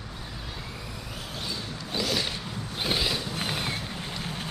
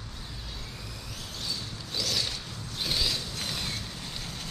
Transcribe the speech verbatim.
(no speech)